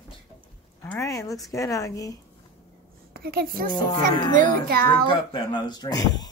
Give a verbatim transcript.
All right, looks good, Augie. I can still wow. see some blue, though. Drink up then. Now let's drink it.